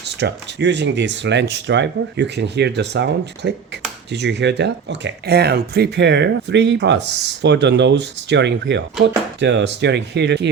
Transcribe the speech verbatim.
strapped. Using this wrench driver, you can hear the sound, click. Did you hear that? Okay. And prepare three parts for the nose steering wheel. Put the steering wheel here.